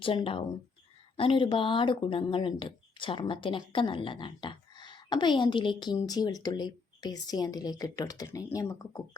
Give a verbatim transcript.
ഉണ്ടാവും. അങ്ങനെ ഒരുപാട് ഗുണങ്ങളുണ്ട്, ചർമ്മത്തിനൊക്കെ നല്ലതാണ് കേട്ടോ. അപ്പോൾ ഞാൻ ഇതിലേക്ക് ഇഞ്ചി വെളുത്തുള്ളി പേസ്റ്റ് ഞാൻ ഇതിലേക്ക് ഇട്ട് കൊടുത്തിട്ടുണ്ട്. നമുക്ക് കുക്ക്